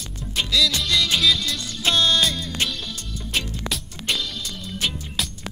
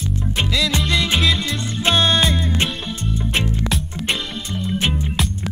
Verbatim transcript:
and think it is fine.